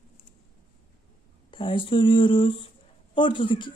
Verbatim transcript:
Ters örüyoruz. Ortadaki